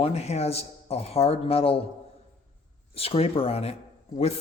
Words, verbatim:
One has a hard metal scraper on it with